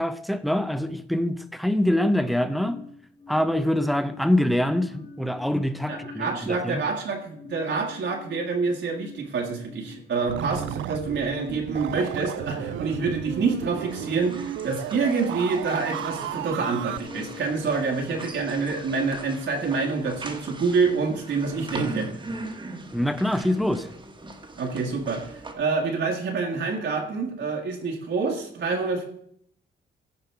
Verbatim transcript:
Kfzler. Also ich bin kein gelernter Gärtner, aber ich würde sagen angelernt oder Autodidakt. Ratschlag, der, Ratschlag, der Ratschlag wäre mir sehr wichtig, falls es für dich äh, passt, dass du mir einen geben möchtest. Und ich würde dich nicht darauf fixieren, dass irgendwie da etwas du verantwortlich bist. Keine Sorge, aber ich hätte gerne eine, meine, eine zweite Meinung dazu zu Google und dem, was ich denke. Na klar, schieß los. Okay, super. Äh, wie du weißt, ich habe einen Heimgarten, äh, ist nicht groß, dreihundert